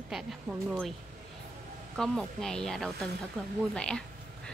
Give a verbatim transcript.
tất cả mọi người có một ngày đầu tuần thật là vui vẻ.